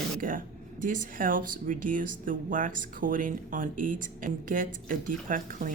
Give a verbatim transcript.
vinegar. This helps reduce the wax coating on it and get a deeper clean.